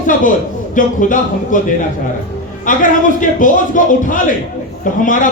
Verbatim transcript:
बोझ जो खुदा हमको देना चाह रहा है, अगर हम उसके बोझ को उठा लें तो हमारा